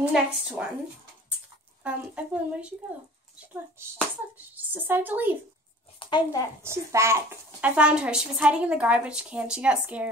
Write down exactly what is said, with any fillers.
Next one. Um, Evelyn, where'd you go? She left. She just left. She just decided to leave. I'm back. She's back. I found her. She was hiding in the garbage can. She got scared.